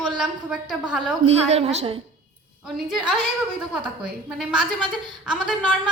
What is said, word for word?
বললাম খুব একটা ভালো নিজেদের ভাষায় ও নিজের এইভাবেই তো কথা কই, মানে মাঝে মাঝে আমাদের নর্মাল